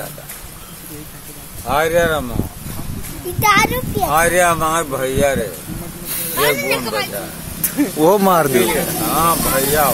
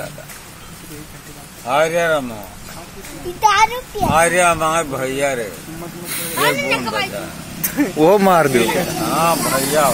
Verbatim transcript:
आर्या रामा आर्या हमारे भैया रे एक बोन बजा वो मार दिया। हाँ भैया।